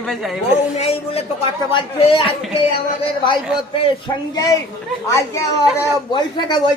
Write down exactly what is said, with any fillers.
বউ নেই বলে তো কষ্ট পাচ্ছে। আজকে আমাদের ভাইপোদের সঙ্গে আজকে আমাদের বৈশাখে